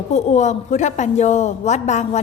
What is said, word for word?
ปู่อวงพุทธปัญโยวัดบางวัน